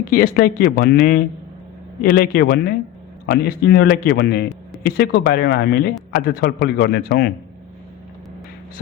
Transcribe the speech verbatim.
कि यसलाई के भन्ने, यसलाई के भन्ने अनि यस यिनीहरूलाई के भन्ने, यसैको बारेमा हामीले आज छलफल गर्नेछौँ।